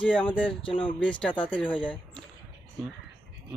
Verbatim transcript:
যে আমাদের যেন ব্রিজটা তাড়াতাড়ি হয়ে যায়।